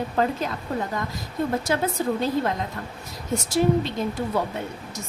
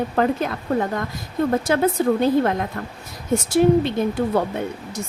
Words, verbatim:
पढ़ के आपको लगा कि वो बच्चा बस रोने ही वाला था। History begin to vowel,